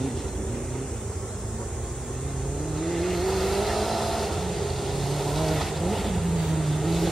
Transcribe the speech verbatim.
(no speech)